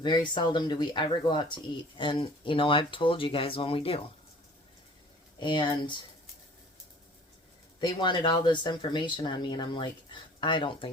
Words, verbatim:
Very seldom do we ever go out to eat. And, you know, I've told you guys when we do. And they wanted all this information on me, and I'm like, I don't think